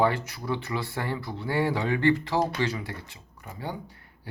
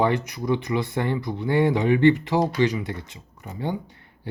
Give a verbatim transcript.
와이축으로 둘러싸인 부분의 넓이부터 구해주면 되겠죠. 그러면